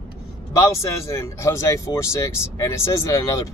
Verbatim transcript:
The Bible says in Hosea four six, and it says it in another